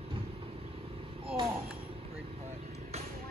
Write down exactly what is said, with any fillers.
Oh, great putt.